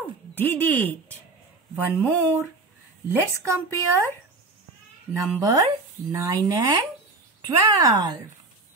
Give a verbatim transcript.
did it. One more. Let's compare number nine and twelve.